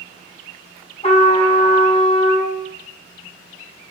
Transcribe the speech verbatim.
(no speech)